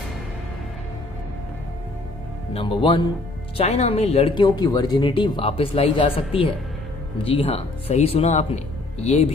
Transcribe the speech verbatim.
Number one, China में लड़कियों की वर्जिनिटी वापस लाई जा सकती है। जी हाँ, सही सुना आपने, ये भी